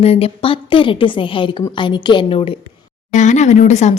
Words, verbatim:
എന്നതിൻ്റെ പത്തിരട്ടി സ്നേഹമായിരിക്കും എനിക്ക് എന്നോട്. ഞാൻ അവനോട് സംസാരിക്കും